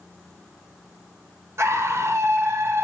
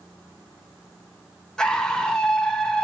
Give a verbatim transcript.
(no speech)